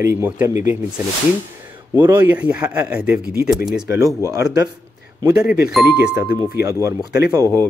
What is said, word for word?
مهتم به من سنتين ورايح يحقق أهداف جديدة بالنسبة له وأردف. مدرب الخليج يستخدمه في أدوار مختلفة وهو